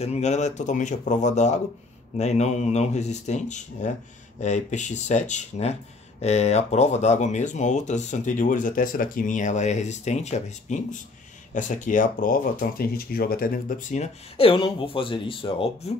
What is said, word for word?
Se não me engano, ela é totalmente à prova d'água, né, e não, não resistente, né, é I P X sete, né, é a prova d'água mesmo. Outras anteriores, até essa daqui minha, ela é resistente a respingos. Essa aqui é a prova, então tem gente que joga até dentro da piscina. Eu não vou fazer isso, é óbvio,